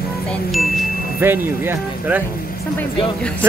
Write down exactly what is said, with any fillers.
Venue. Venue, ya. Sudah? Sampai venue.